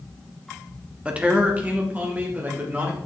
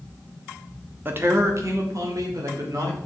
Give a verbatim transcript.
A terror came upon me that I could not